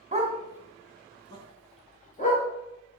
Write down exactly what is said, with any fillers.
(no speech)